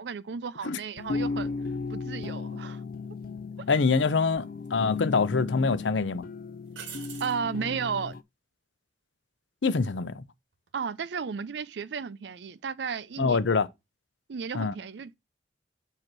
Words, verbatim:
我感觉工作好累，然后又很不自由。哎，你研究生啊、呃，跟导师他没有钱给你吗？啊、呃，没有，一分钱都没有吗？啊，但是我们这边学费很便宜，大概一年，哦、我知道，一年就很便宜，嗯、就